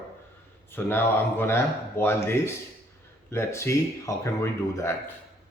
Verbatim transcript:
So now I'm gonna boil this. Let's see how can we do that.